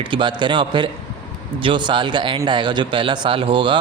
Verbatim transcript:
की बात करें और फिर जो साल का एंड आएगा, जो पहला साल होगा